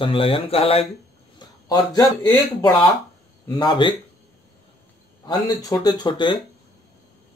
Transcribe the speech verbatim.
संलयन कहलाएगी। और जब एक बड़ा नाभिक अन्य छोटे छोटे